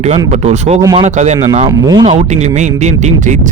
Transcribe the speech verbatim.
but ஒரு சோகமான கதை என்னன்னா மூணு அவுட்டிங்லையுமே இந்தியன் டீம் ஜெயிச்சு